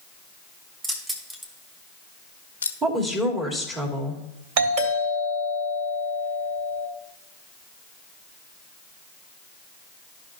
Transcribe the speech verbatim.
What was your worst trouble?